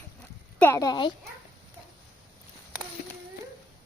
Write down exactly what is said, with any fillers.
Daddy.